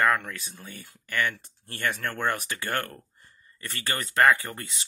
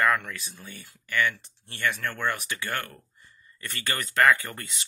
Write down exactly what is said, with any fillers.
down recently, and he has nowhere else to go. If he goes back, he'll be screwed.